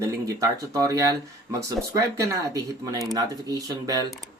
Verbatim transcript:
Daling guitar tutorial, mag-subscribe ka na at i-hit mo na yung notification bell